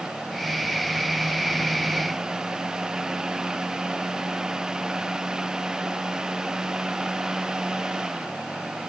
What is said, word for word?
(no speech)